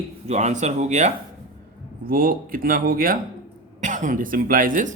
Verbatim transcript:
जो आंसर हो गया वो कितना हो गया, दिस इम्प्लाइज इज